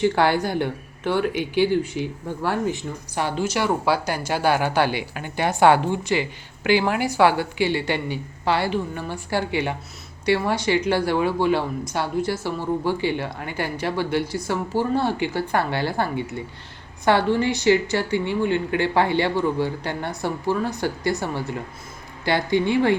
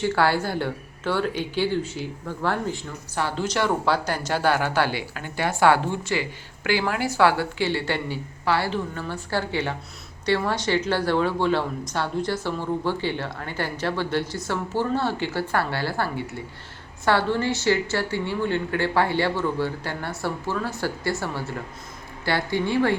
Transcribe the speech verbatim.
काय झालं तर एके दिवशी भगवान विष्णू साधूच्या रूपात त्यांच्या दारात आले आणि त्या साधूचे प्रेमाने स्वागत केले. त्यांनी पाय धुवून नमस्कार केला. तेव्हा शेठला जवळ बोलावून साधूच्या समोर उभं केलं आणि त्यांच्याबद्दलची संपूर्ण हकीकत सांगायला सांगितले. साधूने शेठच्या तिन्ही मुलींकडे पाहिल्याबरोबर त्यांना संपूर्ण सत्य समजलं. त्या तिन्ही बहिणी